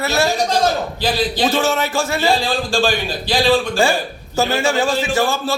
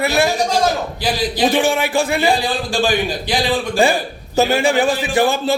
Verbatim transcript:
ઉથડો રાખ્યો છે ને ક્યાં લેવલ પર દબાવી ના ક્યાં લેવલ પર દબાવ્યો તમે એને વ્યવસ્થિત જવાબ નો